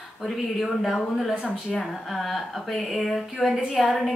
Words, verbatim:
ഒരു വീഡിയോ ഉണ്ടാവും എന്നുള്ള സംശയമാണ്. അപ്പോൾ ക്യു ആൻഡ് എ ചെയ്യാറുണ്ടെങ്കിൽ